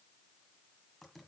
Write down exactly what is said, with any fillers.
(no speech)